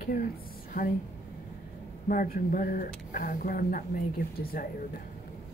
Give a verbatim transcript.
carrots, honey, margarine, butter, uh, ground nutmeg if desired.